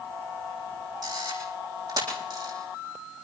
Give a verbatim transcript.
(no speech)